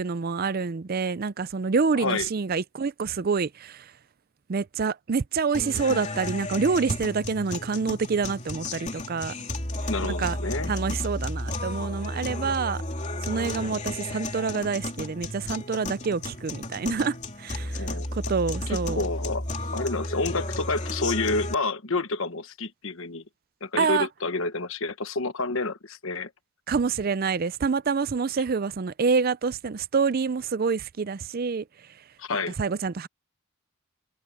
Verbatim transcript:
のもあるんで、なんかその料理のはい。シーンが一個一個すごいめっちゃめっちゃ美味しそうだったり、なんか料理してるだけなのに感動的だなって思ったりとか、なるほなんかどね。楽しそうだなって思うのもあれば、その映画も私サントラが大好きでめっちゃサントラだけを聞くみたいなことを、結そう。構、あれなんですよ。音楽とかやっぱそういう、まあ、料理とかも好きっていうふうになんかいろいろあと挙げられてましたけど、やっぱその関連なんですね。かもしれないです。たまたまそのシェフはその映画としてのストーリーもすごい好きだし、なんはい。か最後ちゃんと